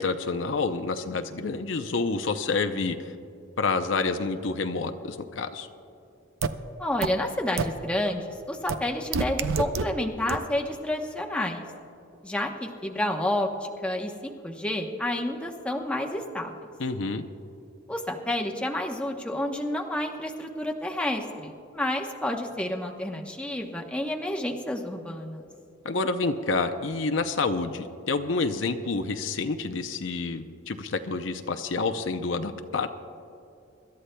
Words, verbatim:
tradicional nas cidades grandes ou só serve para as áreas muito remotas, no caso? Olha, nas cidades grandes, o satélite deve complementar as redes tradicionais, já que fibra óptica e cinco G ainda são mais estáveis. Uhum. O satélite é mais útil onde não há infraestrutura terrestre, mas pode ser uma alternativa em emergências urbanas. Agora vem cá, e na saúde, tem algum exemplo recente desse tipo de tecnologia espacial sendo adaptado?